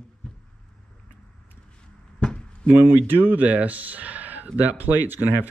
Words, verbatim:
when we do this, that plate's going to have to